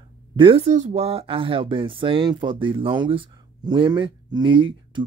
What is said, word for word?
This is why I have been saying for the longest, women need to